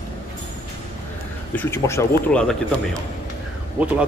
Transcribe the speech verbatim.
Deixa eu te mostrar o outro lado aqui também, ó. O outro lado